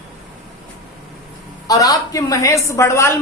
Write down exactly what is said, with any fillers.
और आपके महेश भड़वाल